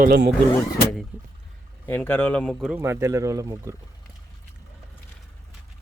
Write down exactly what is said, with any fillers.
రోలో ముగ్గురు కూర్చున్నది ఇది. వెనక రోలో ముగ్గురు, మధ్యలో రోలో ముగ్గురు.